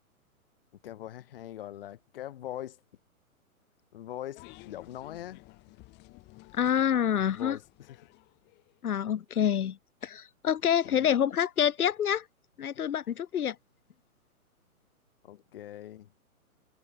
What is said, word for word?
Cá voi hát hay gọi là cá voice voice giọng nói á. À, Voice. à ok. Ok, thế để hôm khác chơi tiếp nhá. Nay tôi bận chút thì ạ. Ok.